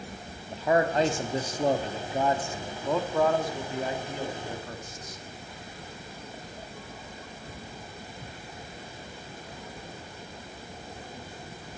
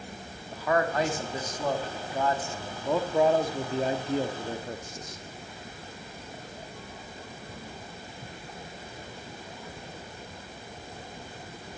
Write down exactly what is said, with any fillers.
The hard ice of this slope is a godsend. Both grottos will be ideal for their purposes.